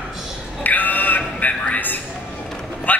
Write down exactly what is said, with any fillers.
Good memories. But